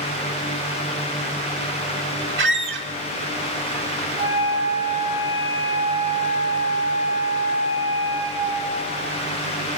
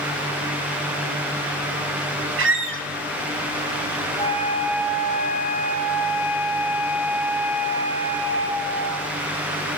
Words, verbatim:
(no speech)